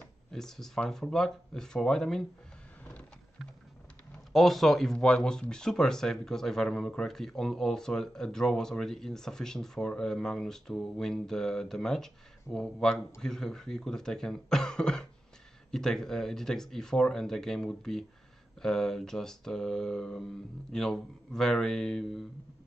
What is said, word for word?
It's, it's fine for black, for white I mean. Also, if white wants to be super safe, because if I remember correctly, on also a, a draw was already insufficient for uh, Magnus to win the, the match. Well, he, he could have taken e take, uh, d takes e four, and the game would be uh, just, um, you know, very